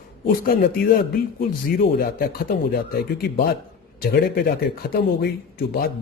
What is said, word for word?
उसका नतीजा बिल्कुल जीरो हो जाता है, खत्म हो जाता है, क्योंकि बात झगड़े पे जाकर खत्म हो गई। जो बात